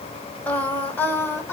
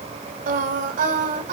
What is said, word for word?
Uh, uh,